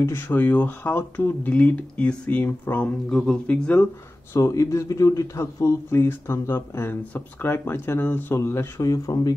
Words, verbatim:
I'm going to show you how to delete eSIM from Google Pixel. So if this video did helpful, please thumbs up and subscribe my channel. So let's show you from beginning.